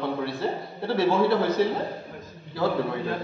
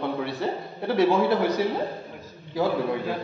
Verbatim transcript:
কৰিছে, এইটো ব্যৱহৃত হৈছিল নে? কিহত ব্যৱহৃত?